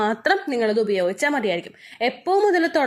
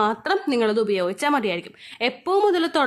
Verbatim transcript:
മാത്രം നിങ്ങളത് ഉപയോഗിച്ചാൽ മതിയായിരിക്കും. എപ്പോൾ മുതൽ